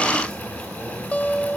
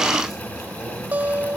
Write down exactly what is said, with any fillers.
(no speech)